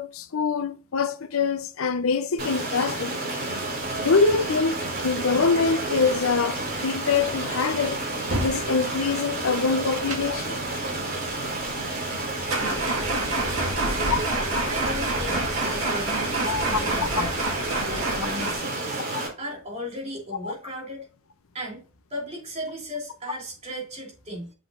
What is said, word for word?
school, hospitals, and basic infrastructure. Do you think the government is uh, prepared to handle this increasing urban population? Cities are already overcrowded and public services are stretched thin.